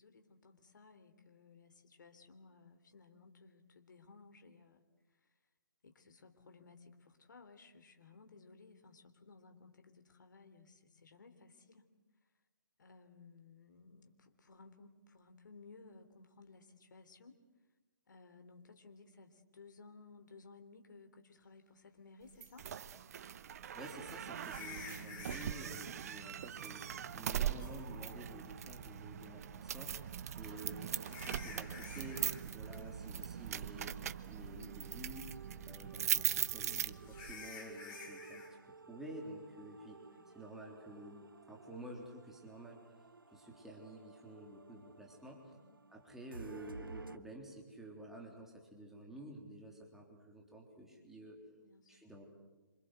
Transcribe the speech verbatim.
Désolée d'entendre ça et que la situation, heu, finalement te te dérange et heu et que ce soit problématique pour toi. Ouais, je je suis vraiment désolée, enfin, surtout dans un contexte de travail, heu, c'est c'est jamais facile. Hem, pour pour un bon pour un peu mieux, heu, comprendre la situation, heu, donc toi, tu me dis que ça faisait deux ans, deux ans et demi que que tu travailles pour cette mairie, c'est ça? Ouais, c'est ça, ça fait deux deux ans et demi, heu, et en fait, heu, on m'a énormément demandé de de faire de de l'apprentissage et heu, j'ai accepté. Voilà, c'est ici mes mes mes débuts, heu, dans le spécialisme, forcément, heu, c'est c'est un petit peu prouvé donc heu, et puis c'est normal que enfin, pour moi, je trouve que c'est normal que ceux qui arrivent, ils font beaucoup de déplacements. Après, heu, le problème, c'est que, voilà, maintenant ça fait deux ans et demi, donc déjà ça fait un peu plus longtemps que je suis, heu, Bien je suis sûr. dans